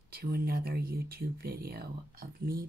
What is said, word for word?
to another YouTube video of me